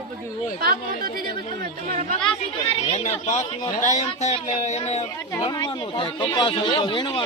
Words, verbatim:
પાકનો ટાઈમ થાય એટલે એને વીણવાનું થાય, કપાસ હોય તો વીણવાનું.